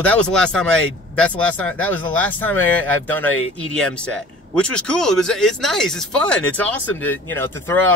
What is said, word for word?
That was the last time I, that's the last time, that was the last time I, I've done a E D M set, which was cool. It was, it's nice. It's fun. It's awesome to, you know, to throw out